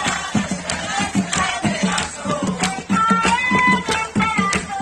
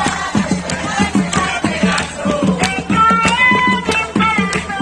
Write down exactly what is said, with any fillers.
(no speech)